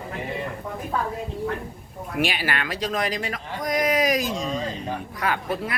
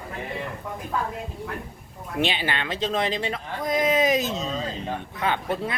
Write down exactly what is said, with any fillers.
แงะหนาไม่จังหน่อยนี่ไหมเนาะเฮ้ยภาพคนง